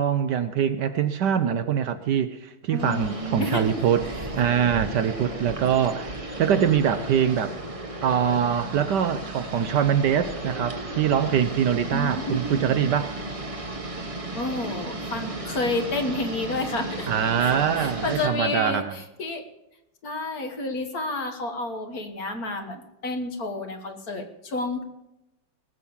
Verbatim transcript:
องอย่างเพลง attention อะไรพวกนี้ครับที่ที่ฟังของชาลีพุทธอ่าชาลีพุทธแล้วก็แล้วก็จะมีแบบเพลงแบบอ่าแล้วก็ของชอนแมนเดสนะครับที่ร้องเพลงซีโนริต้าคุณคุณจะได้ยินป่ะโอ้ฟังเคยเต้นเพลงนี้ด้วยค่ะอ่ามันจะมีที่ใช่คือลิซ่าเขาเอาเพลงนี้มาเหมือนเต้นโชว์ในคอนเสิร์ตช่วง